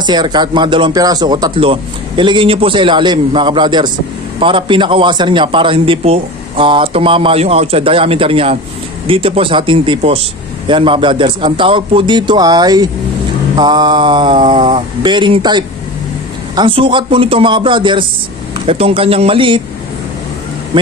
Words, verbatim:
Sir, kahit mga dalawang piraso o tatlo, ilagay nyo po sa ilalim mga brothers, para pinakawasan niya, para hindi po uh, tumama yung outside diameter niya dito po sa ating tipos. Yan mga brothers, ang tawag po dito ay uh, bearing type. Ang sukat po nito mga brothers, itong kanyang maliit,